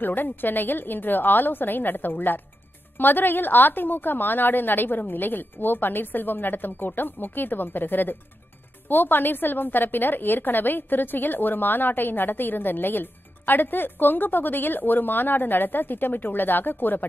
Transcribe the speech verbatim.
களுடன் சென்னையில் இன்று ஆலோசனை நடத்தவுள்ளார். மதுரையில் அதிமுக மாநாடு நடைபெறும் நிலையில் ஓ பன்னீர்செல்வம் நடத்தும் கூட்டம் முக்கியத்துவம் பெறுகிறது. ஓ பன்னீர்செல்வம் தரப்பினர் ஏற்கனவே திருச்சியில் ஒரு மாநாட்டை நடத்தியிருந்த நிலையில் அடுத்து கொங்கு பகுதியில் ஒரு மாநாடு நடத்த திட்டமிட்டுள்ளதாக கூறப்படுகிறது.